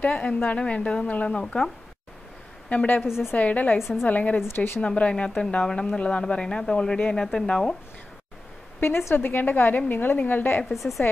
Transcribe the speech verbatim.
എന്താണ് വേണ്ടതെന്നുള്ളത് നോക്കാം. നമ്മുടെ എഫ് എസ് എസ് ഐയുടെ ലൈസൻസ് അല്ലെങ്കിൽ രജിസ്ട്രേഷൻ നമ്പർ അതിനകത്ത് ഉണ്ടാവണം എന്നുള്ളതാണ് പറയുന്നത്. അത് ഓൾറെഡി അതിനകത്ത് ഉണ്ടാവും. പിന്നെ ശ്രദ്ധിക്കേണ്ട കാര്യം, നിങ്ങൾ നിങ്ങളുടെ എഫ് എസ് എസ്